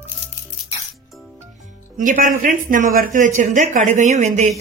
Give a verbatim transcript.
இங்க பாருங்க फ्रेंड्स, நம்ம வறுத்து வச்சிருந்த கடுகையும் வெந்தயத்தையும்